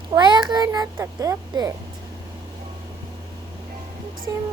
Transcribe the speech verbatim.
Why are you not accepted?